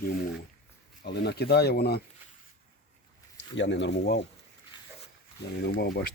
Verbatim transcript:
умови. Але накидає вона, я не нормував, я не нормував, бачите.